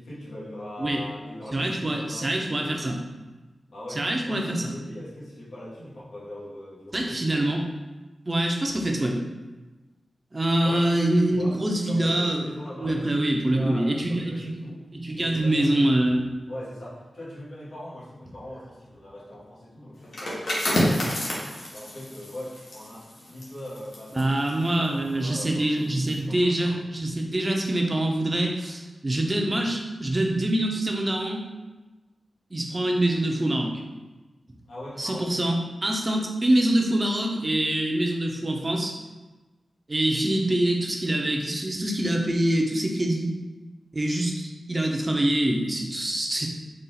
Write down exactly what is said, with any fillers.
Qui fait que tu vas vivre Oui, à une c'est heure vrai que je pourrais, c'est vrai que je pourrais faire ça. Ah C'est ouais, vrai que je pourrais faire je ça. me dis, est-ce que si j'ai pas la thune, je pars pas vers le, vers C'est le vrai que sud? finalement, ouais, je pense qu'en fait, ouais. Ouais, Euh, une, tu une vois, grosse genre t'as villa, une euh, maison oui, là-bas, après, oui, pour tu le coup, oui. Et as, tu, tu vois, et tu, et tu gardes une maison. euh, ouais, c'est ça. Tu vois, tu veux bien mes parents. Moi, je sais que mes parents, je pense qu'ils voudraient rester en France et tout. Donc, tu vois, tu vois, tu vois, tu vois. Alors, en fait, euh, ouais, tu prends un. Dis-toi, euh, bah, même si Bah, moi, tu veux, euh, je sais, euh, déjà, je sais tu vois. déjà, je sais déjà ce que mes parents voudraient. Je donne, moi, je, je donne deux millions de suisses à mon daron, il se prend une maison de fou au Maroc. Ah ouais? Ah ouais? cent pour cent, instant, une maison de fou au Maroc et une maison de fou en France. Et il finit de payer tout ce qu'il avait, tout ce qu'il a à payer, tous ses crédits. Et juste, il arrête de travailler. Et c'est tout, c'est-